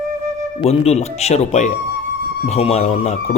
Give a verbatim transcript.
ಒಂದು ಲಕ್ಷ ರೂಪಾಯಿ ಬಹುಮಾನವನ್ನು ಕೊಡು